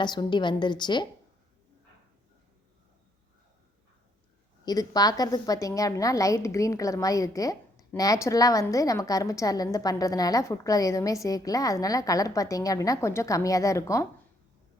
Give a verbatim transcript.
சுண்டி வந்துருச்சு. இதுக்கு பார்க்குறதுக்கு பார்த்திங்க அப்படின்னா லைட் க்ரீன் கலர் மாதிரி இருக்குது. நேச்சுரலாக வந்து நம்ம கரும்புச்சாறுலேருந்து பண்ணுறதுனால ஃபுட் கலர் எதுவுமே சேர்க்கல. அதனால் கலர் பார்த்திங்க அப்படின்னா கொஞ்சம் கம்மியாக தான் இருக்கும்.